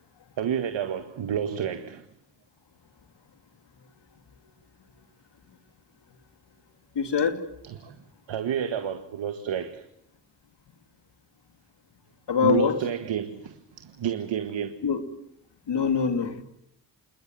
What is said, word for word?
Have you heard about blood strike? You said Have you heard about blood strike? about Blood what? strike game. Game, game, game. No, no, no, no.